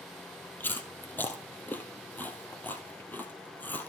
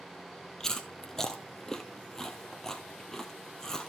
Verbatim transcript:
(no speech)